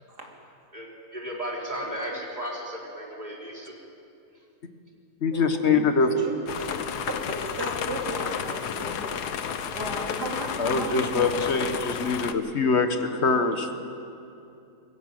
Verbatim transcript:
and give your body time to actually process everything the way it needs to. He just needed a... I was just about to say he just needed a few extra curves.